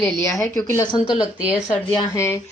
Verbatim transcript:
ले लिया है क्योंकि लहसुन तो लगती है, सर्दियां हैं